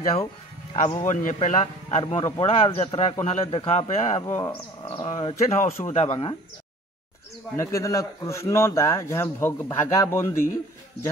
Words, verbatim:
जाओ अब बन नेपेला और मोर रपड़ा और जतरा को नाले देखा पे अब चेन असुविधा बांगा नके कृष्ण दा जहाँ भागा बंदी